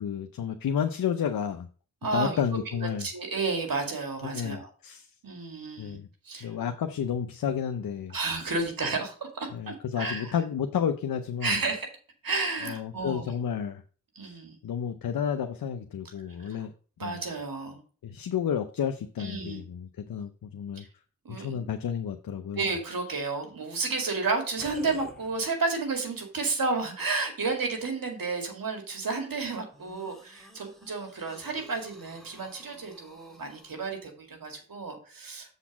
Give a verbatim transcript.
그 정말 비만 치료제가 아 나왔다는 게 정말 유럽이같이 예 맞아요, 맞아요. 쪼금 음. 네. 근데 약값이 너무 비싸긴 한데 아 그러니까요. 예 그래서 아직 못 하 못 하고 있긴 하지만 어 그래도 어. 정말 음. 너무 대단하다고 생각이 들고 원래 네 맞아요. 예 식욕을 억제할 수 있다는 게 음. 너무 대단하고 정말 음. 엄청난 발전인 것 같더라고요. 네 그러게요. 뭐 우스갯소리로 "아 주사 한 대 맞고 살 빠지는 거 있으면 좋겠어." 막 이런 얘기도 했는데 정말로 주사 한 대 맞고 점점 그런 살이 빠지는 비만 치료제도 많이 개발이 되고 이래 가지고